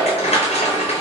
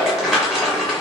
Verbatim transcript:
(no speech)